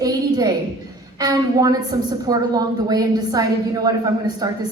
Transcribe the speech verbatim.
eighty day, and wanted some support along the way and decided, you know what, if I'm going to start this